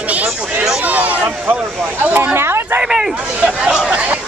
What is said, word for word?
I'm colorblind. And now it's Amy!